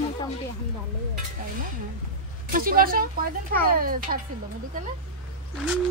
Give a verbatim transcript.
মোটামুটি এখন ভালোই আছে, তাই না? বেশি বসো, কয়দিন ছাড়ছিল মেডিকেলে?